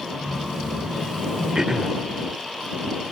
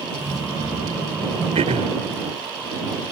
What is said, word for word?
(no speech)